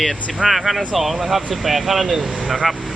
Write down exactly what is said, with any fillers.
สิบห้าขั้นละสองนะครับสิบแปดขั้นละหนึ่งนะครับ